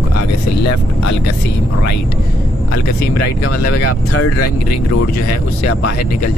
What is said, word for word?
आगे से लेफ्ट, अल कसीम राइट। अल कसीम राइट का मतलब है कि आप थर्ड रिंग रिंग रोड जो है उससे आप बाहर निकल